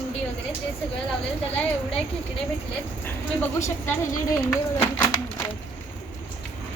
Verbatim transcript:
भेंडी वगैरे ते सगळं लावलेलं. त्याला एवढे खेकडे भेटलेत तुम्ही बघू शकता. त्याचे ढेंगे वगैरे